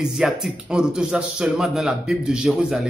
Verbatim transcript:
asiatique. On retrouve ça seulement dans la Bible de Jérusalem.